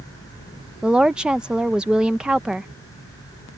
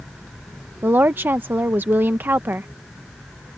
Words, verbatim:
The Lord Chancellor was William Cowper.